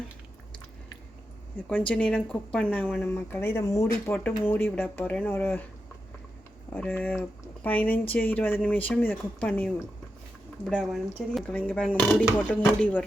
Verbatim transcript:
இது கொஞ்ச நேரம் குக் பண்ணாங்க மக்களை. இதை மூடி போட்டு மூடி விட போகிறேன்னு ஒரு ஒரு பதினஞ்சு இருபது நிமிஷம் இதை குக் பண்ணி விட வேணும். சரி மக்களை, இங்கே பாருங்க மூடி போட்டு மூடி விடுறேன்.